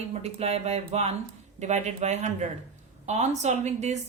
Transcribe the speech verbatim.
multiplied by one divided by one hundred. On solving this,